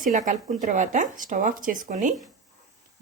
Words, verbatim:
ఇలా కలుపుకున్న తర్వాత స్టవ్ ఆఫ్ చేసుకొని